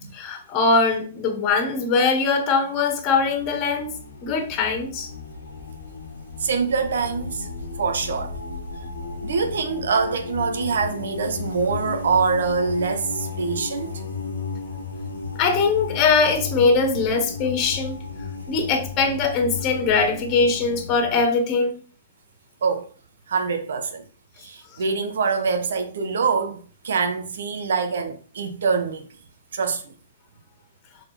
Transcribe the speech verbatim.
Or the ones where your thumb was covering the lens? Good times. Simpler times, for sure. Do you think uh, technology has made us more or uh, less patient? I think uh, it's made us less patient. We expect the instant gratifications for everything. Oh, one hundred percent. Waiting for a website to load can feel like an eternity. Trust me.